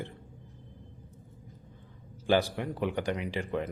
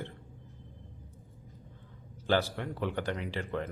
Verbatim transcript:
Plus coin Kolkata মিন্টের coin.